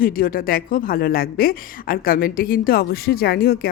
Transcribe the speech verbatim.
ভিডিওটা দেখো, ভালো লাগবে। আর কমেন্টে কিন্তু অবশ্যই জানিও